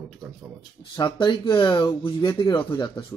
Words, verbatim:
একটু কনফার্ম আছে। সাত তারিখ কুচবিহার থেকে রথযাত্রা শুরু।